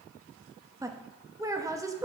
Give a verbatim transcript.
But warehouses